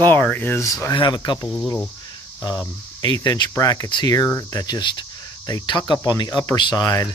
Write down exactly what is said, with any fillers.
car is I have a couple of little um, eighth inch brackets here that just, they tuck up on the upper side